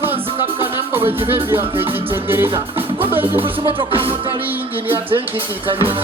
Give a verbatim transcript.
Wewe jibebya kejitengerera kumbe ndi kushimoto kama kali ingini ya tenki kikanywa